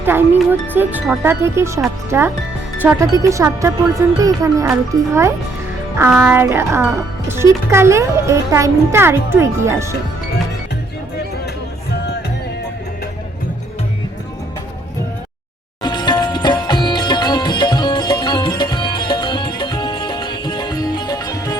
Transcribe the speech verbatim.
Timing হচ্ছে ছটা থেকে সাতটা ছটা থেকে সাতটা পর্যন্ত এখানে আরতি হয়। আর শীতকালে এই টাইমিংটা আরেকটু এগিয়ে আসে।